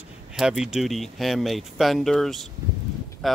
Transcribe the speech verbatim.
heavy-duty handmade fenders,